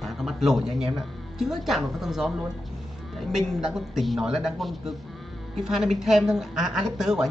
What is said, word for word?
phá con mắt lồi nha anh em ạ, chưa chạm được các thằng gióm luôn. Đấy, mình đã có tính nói là đang còn cái pha này mình thêm thằng Alector của anh